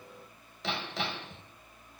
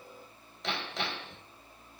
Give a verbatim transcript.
(no speech)